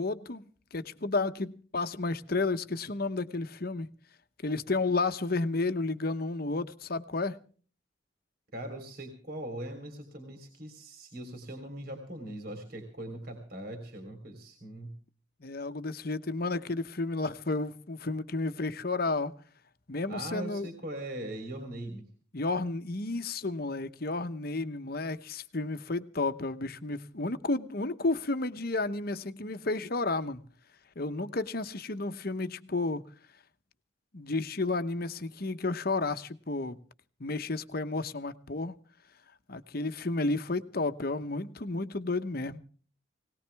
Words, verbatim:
outro, que é tipo da, que passa uma estrela, eu esqueci o nome daquele filme, que eles têm um laço vermelho ligando um no outro, tu sabe qual é? Cara, eu sei qual é, mas eu também esqueci. Eu só sei o nome em japonês. Eu acho que é Koi no Katachi, alguma coisa assim. É algo desse jeito. E, mano, aquele filme lá foi um um filme que me fez chorar, ó. Mesmo Ah, eu sei sendo qual é. É Your Name. Your... Isso, moleque, Your Name, moleque, esse filme foi top, ó, o bicho me... O único, o único filme de anime, assim, que me fez chorar, mano. Eu nunca tinha assistido um filme, tipo, de estilo anime, assim, que, que eu chorasse, tipo, mexesse com a emoção, mas, pô, aquele filme ali foi top, ó, muito, muito doido mesmo.